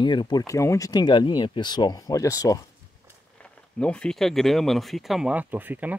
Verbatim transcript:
Porque onde tem galinha, pessoal, olha só, não fica grama, não fica mato, ó, fica na